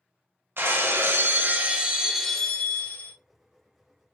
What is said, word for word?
(no speech)